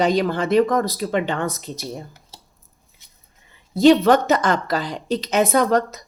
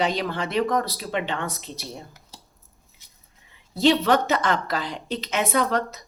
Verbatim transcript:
गाइए महादेव का और उसके ऊपर डांस कीजिए। ये वक्त आपका है, एक ऐसा वक्त